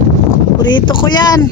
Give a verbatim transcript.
Burrito ko yan.